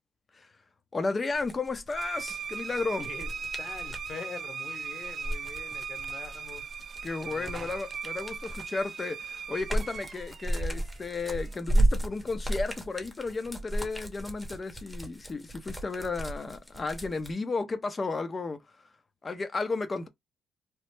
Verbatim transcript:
Hola Adrián, ¿cómo estás? ¡Qué milagro! ¿Qué tal, perro? Muy bien, muy bien, acá andamos. Qué bueno, me da, me da gusto escucharte. Oye, cuéntame que, que, este, que anduviste por un concierto por ahí, pero ya no enteré, ya no me enteré si, si, si fuiste a ver a, a alguien en vivo o qué pasó. Algo, alguien, algo me contó.